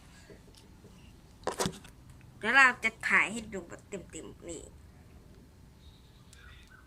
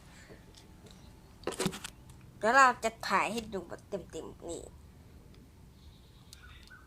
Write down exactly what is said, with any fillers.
แล้วเราจะถ่ายให้ดูแบบเต็มๆนี่